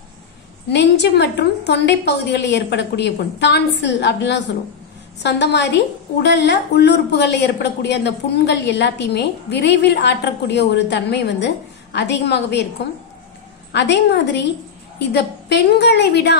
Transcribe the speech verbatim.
நெஞ்சு மற்றும் தொண்டை பகுதிகளில் ஏற்படக்கூடிய புண் டான்சில் அப்படின்லாம் சொல்லுவோம். அந்த மாதிரி உடல்ல உள்ளுறுப்புகளில் ஏற்படக்கூடிய அந்த புண்கள் எல்லாத்தையுமே விரைவில் ஆற்றக்கூடிய ஒரு தன்மை வந்து அதிகமாகவே இருக்கும். அதே மாதிரி இத பெண்களை விட